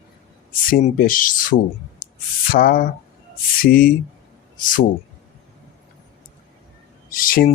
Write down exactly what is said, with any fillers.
সিম পেশ সু, সা সি সু। শিন